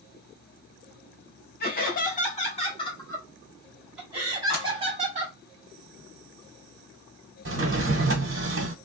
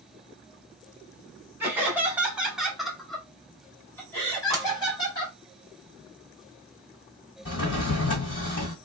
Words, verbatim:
(no speech)